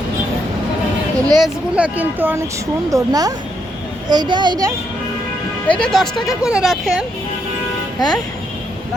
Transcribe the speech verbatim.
এই লেসগুলো কিন্তু অনেক সুন্দর না? এইটা এইটা এইটা দশ টাকা করে রাখেন। হ্যাঁ